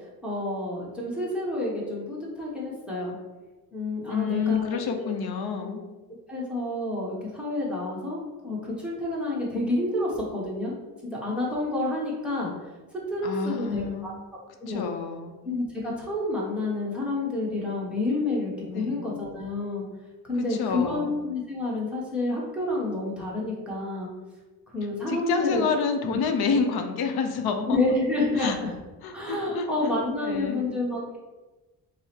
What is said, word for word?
어 좀 스스로에게 좀 뿌듯하긴 했어요. 음 '아 음 내가 그러셨군요. 해서 이렇게 사회에 나와서 어 그 출퇴근하는 게 되게 힘들었었거든요. 진짜 안 하던 걸 하니까 스트레스도 되게 많이 아 받고 그쵸. 그리고 제가 처음 만나는 사람들이랑 매일매일 이렇게 네. 보는 거잖아요. 근데 그런 그쵸. 사회생활은 사실 학교랑은 너무 다르니까 그 직장 사람들을 생활은 돈에 매인 관계라서. 네. 어 만나는 네. 분들만